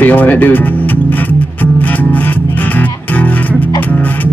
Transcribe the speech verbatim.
Feeling it, dude?